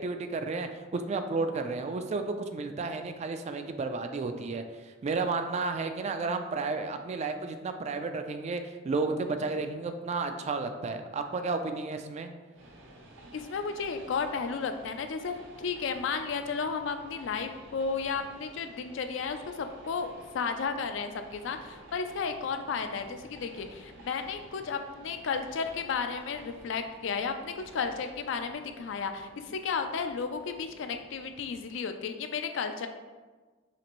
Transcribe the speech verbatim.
Activity कर रहे हैं उसमें अपलोड कर रहे हैं, उससे उनको कुछ मिलता है नहीं, खाली समय की बर्बादी होती है। मेरा मानना है कि ना अगर हम प्राइवेट अपनी लाइफ को जितना प्राइवेट रखेंगे, लोगों से बचा के रखेंगे, उतना अच्छा लगता है। आपका क्या ओपिनियन है इसमें? इसमें मुझे एक और पहलू लगता है ना, जैसे ठीक है मान लिया चलो हम अपनी लाइफ को या अपनी जो दिनचर्या है उसको सबको साझा कर रहे हैं सबके साथ, पर इसका एक और फ़ायदा है। जैसे कि देखिए मैंने कुछ अपने कल्चर के बारे में रिफ्लेक्ट किया या अपने कुछ कल्चर के बारे में दिखाया, इससे क्या होता है लोगों के बीच कनेक्टिविटी ईजिली होती है। ये मेरे कल्चर